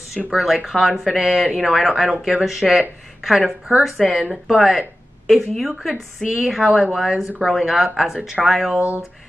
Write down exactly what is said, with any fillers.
super like confident, you know, I don't I don't give a shit kind of person. But if you could see how I was growing up as a child